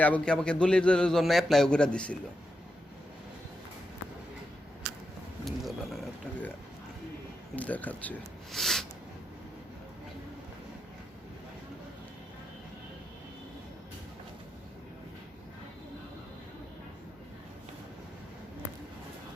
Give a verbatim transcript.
আমাকে আমাকে দলিলের জন্য অ্যাপ্লাই করে দিছিল। দেখাচ্ছি